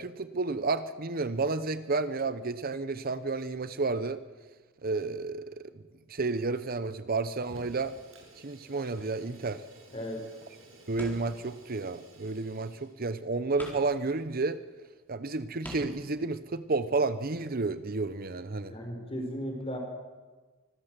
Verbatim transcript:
Türk futbolu artık bilmiyorum, bana zevk vermiyor abi. Geçen gün de Şampiyon Ligi maçı vardı. Ee, şeydi, yarı final maçı Barcelona'yla kim kim oynadı ya? Inter. Evet. Böyle bir maç yoktu ya. Böyle bir maç yoktu ya. Şimdi onları falan görünce ya bizim Türkiye'de izlediğimiz futbol falan değildir diyorum yani hani. Yani kesinlikle.